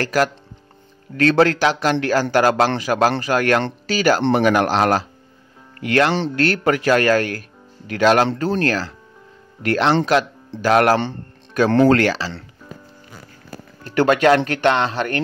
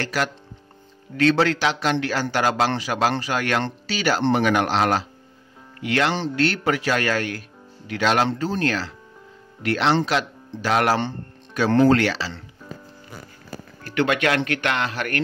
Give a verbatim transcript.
malaikat diberitakan di antara bangsa-bangsa yang tidak mengenal Allah, yang dipercayai di dalam dunia, diangkat dalam kemuliaan. Itu bacaan kita hari ini.